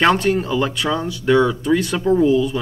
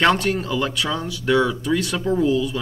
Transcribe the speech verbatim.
Counting electrons, there are three simple rules when